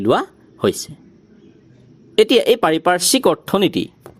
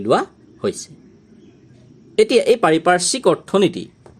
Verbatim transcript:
লোৱা হৈছে। এতিয়া এই পাৰিপাৰ্শ্বিক অৰ্থনীতি